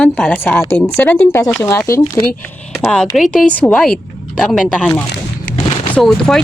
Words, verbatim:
para sa atin. seventeen pesos yung ating three, uh, Great Taste White ang bentahan natin. So for